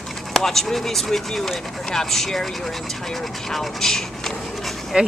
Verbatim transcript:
watch movies with you, and perhaps share your entire couch.